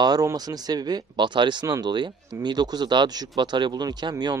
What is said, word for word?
ağır olmasının sebebi bataryasından dolayı. Mi dokuzda daha düşük batarya bulunurken Mi